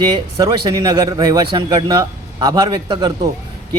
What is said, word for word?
जे सर्व शनीनगर रहिवाशांकडनं आभार व्यक्त करतो की